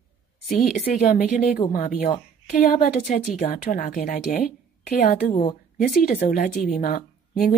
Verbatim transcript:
စီအစီကမိခလေးကိုမှာပြီးတော့ခရဘတ်တစ်ချက်ကြီးကထွက်လာခဲ့လိုက်တယ်ခရသူ့ကိုမျက်စိတစုံလိုက်ကြည့်ပြီးမှမြင်